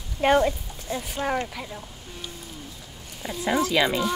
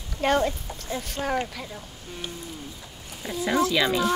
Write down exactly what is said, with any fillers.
No, it's a flower petal. Mm. That sounds yummy.